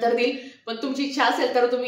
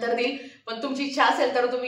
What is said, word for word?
जर देईल, पण तुमची इच्छा असेल तर तुम्ही